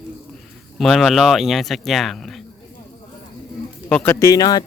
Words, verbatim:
เหมือนว่ารออีกอย่างสักอย่างนะปกติเนาะ